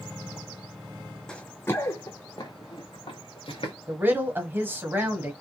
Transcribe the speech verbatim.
The riddle of his surroundings